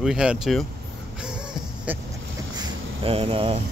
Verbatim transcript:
We had to. And uh